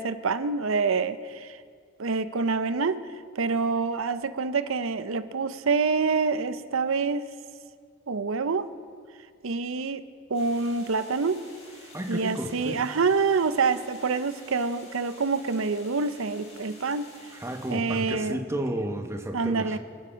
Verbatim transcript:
hacer pan de, eh, con avena, pero haz de cuenta que le puse esta vez un huevo y un plátano. Ay, qué y rico, así, sí. ajá, o sea, este, por eso quedó, quedó como que medio dulce el, el pan. Ah, como Eh, panquecito de sartén. ándale.